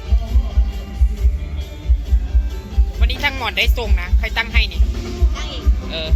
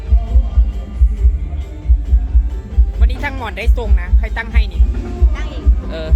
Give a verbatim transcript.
วันนี้ทั้งหมอนได้ส่งนะใครตั้งให้นี่ตั้งเองเออ